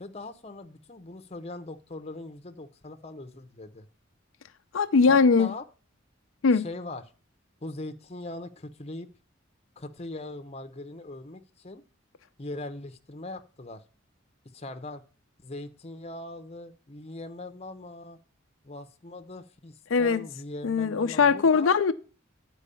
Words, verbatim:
Ve daha sonra bütün bunu söyleyen doktorların yüzde doksanı falan özür diledi. Abi yani Hatta hı, şey var. Bu zeytinyağını kötüleyip katı yağı, margarini övmek için yerelleştirme yaptılar. İçeriden zeytinyağlı yiyemem ama basmada fistan evet, evet, o diyemem ama şarkı buradan oradan